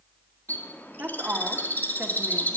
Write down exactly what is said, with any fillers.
"That's all," said the man.